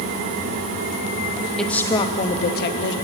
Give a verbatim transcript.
It struck one of the technicians.